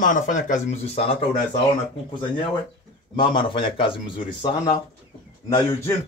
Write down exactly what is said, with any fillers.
Mama anafanya kazi mzuri sana. Hata unaweza ona kuku zenyewe. Mama anafanya kazi mzuri sana. Na Eugene